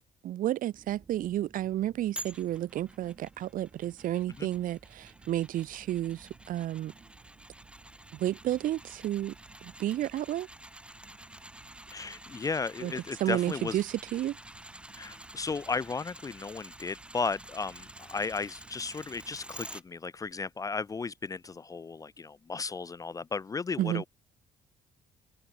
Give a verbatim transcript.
What exactly you I remember you said you were looking for, like, a outlet, but is there Mhm. anything that made you choose, um, weight building to be your outlet? Yeah, Or it it did it someone definitely was. introduce it to you? So, ironically, no one did, but, um, I I s just sort of it just clicked with me, like, for example, I I've always been into the whole, like, you know, muscles and all that, but really what Mhm. it